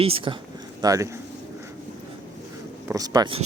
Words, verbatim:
Далі. Проспект